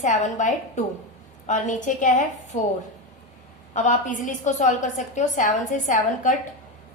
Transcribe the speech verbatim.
Seven by two और नीचे क्या है फोर। अब आप इजीली इसको सॉल्व कर सकते हो। सेवन से सेवन कट